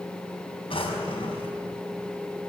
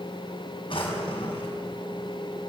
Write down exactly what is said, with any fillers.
(no speech)